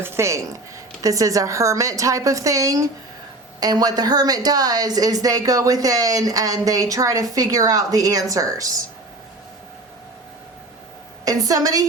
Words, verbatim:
thing. This is a hermit type of thing. And what the hermit does is they go within and they try to figure out the answers. And somebody